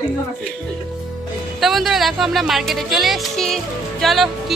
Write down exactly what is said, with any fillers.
তো বন্ধুরা দেখো আমরা মার্কেটে চলে এসেছি, চলো।